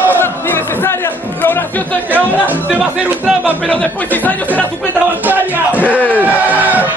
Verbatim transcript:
Innecesaria. La oración de que ahora te va a hacer un drama, pero después de seis años será su cuenta bancaria.